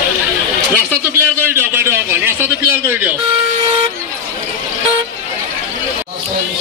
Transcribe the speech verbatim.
ৰাস্তাটো ক্লিয়াৰ কৰি দিয়ক বাইদেউ, ৰাস্তাটো ক্লিয়াৰ কৰি দিয়ক।